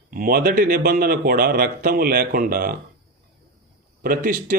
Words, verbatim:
మొదటి నిబంధన కూడా రక్తము లేకుండా ప్రతిష్ఠ